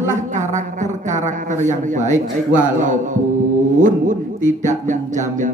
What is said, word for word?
karakter-karakter yang baik, walaupun tidak menjamin